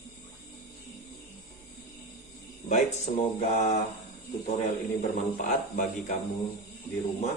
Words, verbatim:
Baik, semoga tutorial ini bermanfaat bagi kamu di rumah.